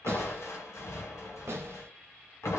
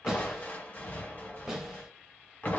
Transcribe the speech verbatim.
(no speech)